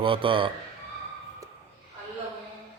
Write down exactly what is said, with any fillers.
తర్వాత